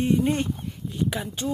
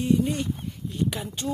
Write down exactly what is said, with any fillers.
Ini ikan cupang.